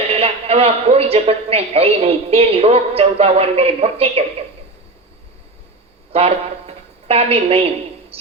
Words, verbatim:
अलावा कोई जगत में है ही नहीं। तीन लोक चौदह वन मेरी मुट्ठी के करता भी नहीं,